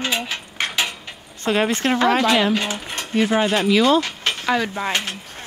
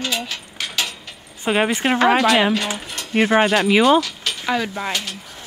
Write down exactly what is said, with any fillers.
Yeah. So Gabby's gonna ride him. You'd ride that mule? I would buy him.